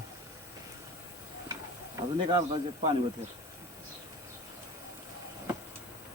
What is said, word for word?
अजून एक अर्धा पाणी होते.